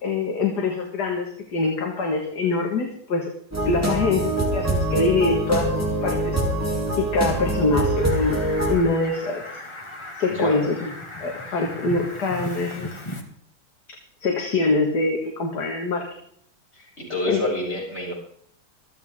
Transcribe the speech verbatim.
eh, empresas grandes que tienen campañas enormes, pues las agencias lo que hacen es que dividen todas las partes y cada persona hace una de esas secuencias, cada una de esas secciones de, que componen el marketing. Y todo eso alinea, me